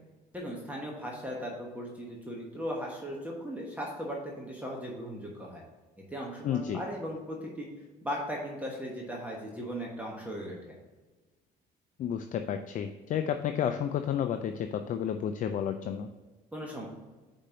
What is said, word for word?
দেখুন, স্থানীয় ভাষা, তারপর পরিচিত চরিত্র ও হাস্যরস করলে স্বাস্থ্য বার্তা কিন্তু সহজে গ্রহণযোগ্য হয়। এতে উম অংশগ্রহণ জি। বাড়ে এবং প্রতিটি বার্তা কিন্তু আসলে যেটা হয় যে জীবনের একটা অংশ হয়ে ওঠে। বুঝতে পারছি। যাই হোক আপনাকে অসংখ্য ধন্যবাদ এই যে তথ্যগুলো বুঝিয়ে বলার জন্য। কোনো সময়